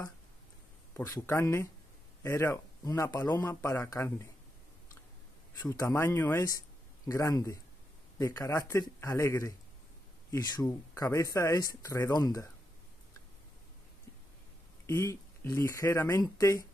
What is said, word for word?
por su carne, era una paloma para carne. Su tamaño es grande, de carácter alegre, y su cabeza es redonda y ligeramente